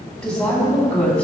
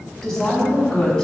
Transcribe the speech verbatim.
Desirable goods